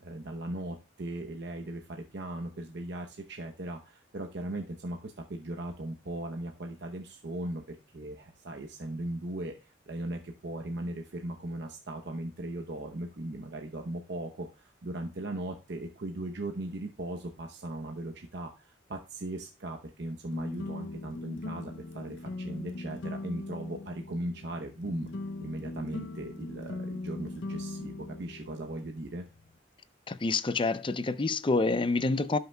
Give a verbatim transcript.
eh, dalla notte e lei deve fare piano per svegliarsi, eccetera, però chiaramente insomma questo ha peggiorato un po' la mia qualità del sonno perché, eh, sai, essendo in due, lei non è che può rimanere ferma come una statua mentre io dormo e quindi magari dormo poco durante la notte e quei due giorni di riposo passano a una velocità pazzesca perché io insomma aiuto anche tanto in casa per fare le faccende eccetera e mi trovo a ricominciare, boom, immediatamente il, il giorno successivo, capisci cosa voglio dire? Capisco, certo, ti capisco e mi rendo conto